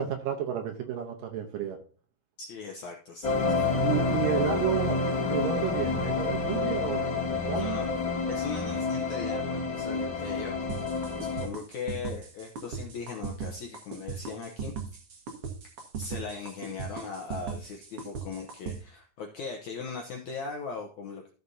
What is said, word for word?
hace rato, pero al principio la nota bien fría. Sí, exacto. Sí. ¿Y, y el agua de dónde viene? ¿Es de la lluvia o no? Es una naciente de agua, o sea, de ellos. Supongo que estos indígenas, casi que como le decían aquí, se la ingeniaron a, a decir tipo como que, ok, aquí hay una naciente de agua, o como lo,